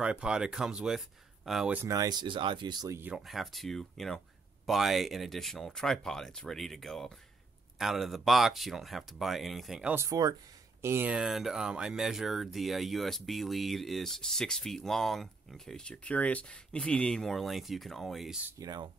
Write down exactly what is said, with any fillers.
tripod it comes with. Uh, what's nice is obviously you don't have to, you know, buy an additional tripod. It's ready to go out of the box. You don't have to buy anything else for it. And um, I measured the uh, U S B lead is six feet long, in case you're curious. And if you need more length, you can always, you know,